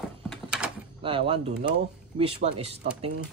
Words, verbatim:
Now I want to know which one is starting